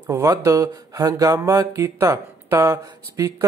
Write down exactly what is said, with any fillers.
ਵੱਧ ਹੰਗਾਮਾ ਕੀਤਾ ਤਾਂ ਸਪੀਕਰ